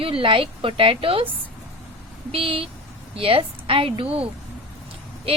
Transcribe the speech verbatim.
You like potatoes? B. Yes, I do.